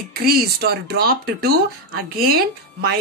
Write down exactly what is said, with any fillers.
decreased or dropped to again minus